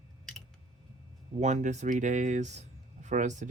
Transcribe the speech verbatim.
one to three days for us to do